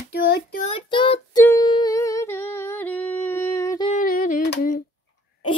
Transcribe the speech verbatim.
Du, du, du, du, du, du, du, du, du.